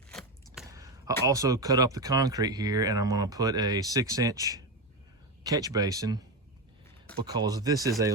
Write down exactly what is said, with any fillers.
I also cut up the concrete here, and I'm going to put a six inch catch basin because this is a